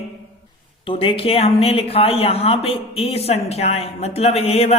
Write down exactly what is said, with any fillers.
तो देखिए हमने लिखा यहाँ पे ए संख्याएं, मतलब ए